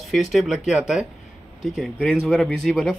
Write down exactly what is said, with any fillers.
Face tape लग के आता है, ठीक है। ग्रेन्स वगैरह विजिबल है,